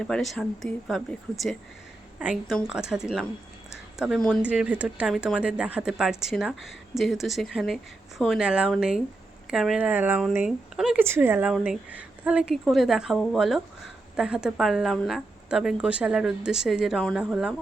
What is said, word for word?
এবারে শান্তি পাবে খুঁজে, একদম কথা দিলাম। তবে মন্দিরের ভেতরটা আমি তোমাদের দেখাতে পারছি না, যেহেতু সেখানে ফোন অ্যালাউ নেই, ক্যামেরা অ্যালাউ নেই, কোনো কিছুই অ্যালাউ নেই। তাহলে কি করে দেখাবো বলো, দেখাতে পারলাম না। তবে গোশালার উদ্দেশ্যে যে রওনা হলাম।